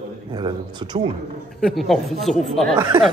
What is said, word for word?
Ja, dann zu tun. Auf dem Sofa.